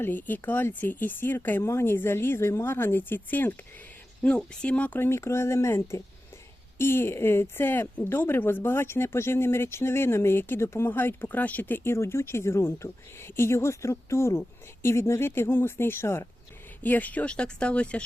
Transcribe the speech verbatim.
І кальцій, і сірка, і магній, залізо, і марганець, і цинк. Ну, всі макро- і мікроелементи. І це добриво збагачене поживними речовинами, які допомагають покращити і родючість ґрунту, і його структуру, і відновити гумусний шар. І якщо ж так сталося,